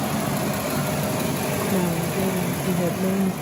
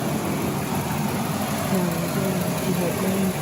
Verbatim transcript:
Now again, he had known